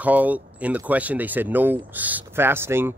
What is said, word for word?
call in the question. They said no fasting